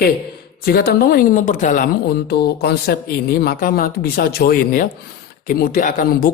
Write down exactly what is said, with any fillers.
Oke, jika teman-teman ingin memperdalam untuk konsep ini, maka nanti bisa join ya. Game U D akan membuka